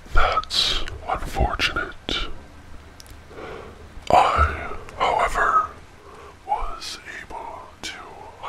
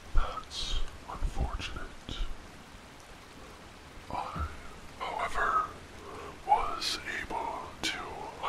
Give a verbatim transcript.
That's unfortunate. I, however, was able to